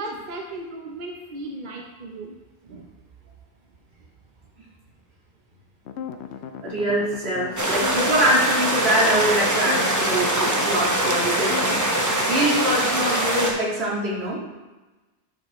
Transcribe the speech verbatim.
What does self-improvement feel like to you? Real self. Like before answering to that, I would like to answer to ask you what is it. Real personal growth is like something, no?